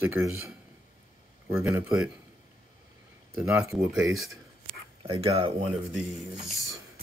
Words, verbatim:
stickers. We're gonna put the Knockable paste. I got one of these